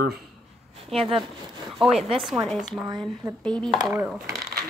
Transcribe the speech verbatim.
Yeah, the... Oh, wait, this one is mine. The baby blue.